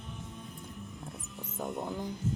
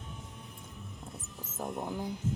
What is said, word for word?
Зараз по салону.